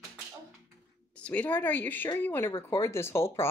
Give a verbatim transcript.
Sweetheart, are you sure you want to record this whole process?